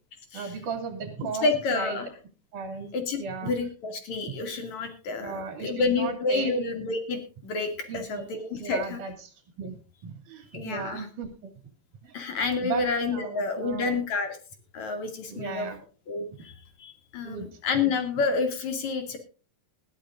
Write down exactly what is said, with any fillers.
uh, because of that It's like cost, right? uh, Parents, it's yeah, very costly. You should not uh, uh, you should when you not play, you take. will make it break or something like Yeah, that. that's true. Yeah, Yeah, And we were but having the uh, uh, uh, wooden cars, uh, which is made of yeah, wood. yeah, Um, good. and never, if you see, it's